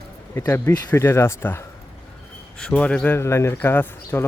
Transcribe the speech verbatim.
এটা বিশ ফিটের রাস্তা, সোয়ারের লাইনের কাজ চলো।